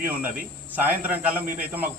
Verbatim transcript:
ఉన్నది. సాయంత్రం కల్లా మీరైతే మాకు